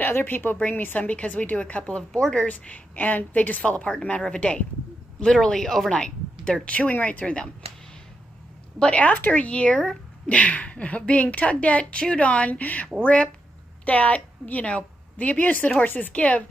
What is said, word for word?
Other people bring me some because we do a couple of borders and they just fall apart in a matter of a day. Literally overnight. They're chewing right through them. But after a year of being tugged at, chewed on, ripped at, you know, the abuse that horses give,